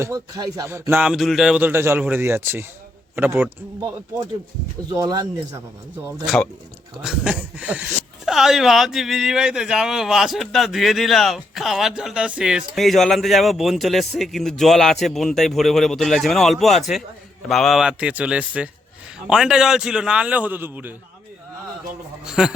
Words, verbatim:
না আমি দু লিটারের বোতলটা জল ভরে দিয়ে যাচ্ছি। ওটা পটে জল আনলে জল আমি ভাবছি বিজি বাড়িতে যাবো, বাসনটা ধুয়ে দিলাম, খাবার জলটা শেষ। এই জল আনতে যাবো, বোন চলে এসছে, কিন্তু জল আছে, বোনটাই ভরে ভরে বোতল লাগছে, মানে অল্প আছে। বাবা বাদ থেকে চলে এসছে, অনেকটা জল ছিল, না আনলেও হতো দুপুরে।